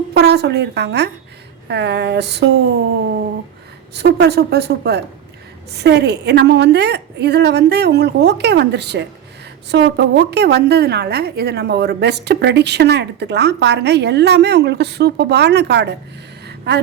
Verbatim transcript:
சூப்பராக சொல்லியிருக்காங்க. So super super super. சரி, நம்ம வந்து இதில் வந்து உங்களுக்கு ஓகே வந்துருச்சு. ஸோ இப்போ ஓகே வந்ததுனால இதை நம்ம ஒரு பெஸ்ட்டு ப்ரெடிக்ஷனாக எடுத்துக்கலாம். பாருங்கள், எல்லாமே உங்களுக்கு சூப்பரான கார்டு.